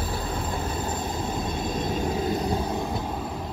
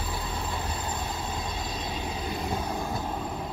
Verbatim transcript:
(no speech)